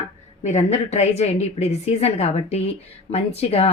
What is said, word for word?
మీరందరూ ట్రై చేయండి. ఇప్పుడు ఇది సీజన్ కాబట్టి మంచిగా